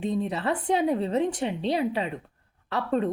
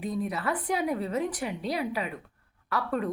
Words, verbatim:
దీని రహస్యాన్ని వివరించండి అంటాడు. అప్పుడు